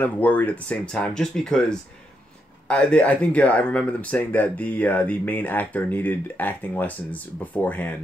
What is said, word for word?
of worried at the same time, just because I, they, I think uh, I remember them saying that the uh, the main actor needed acting lessons beforehand.